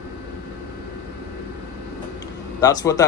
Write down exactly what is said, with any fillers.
That's what that